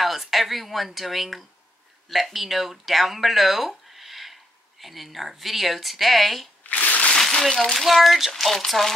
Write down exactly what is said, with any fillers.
How's everyone doing? Let me know down below. And in our video today, I'm doing a large Ulta